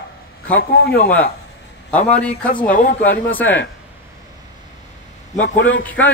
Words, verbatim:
加工業があまり数が多くありません。まあ、これを機会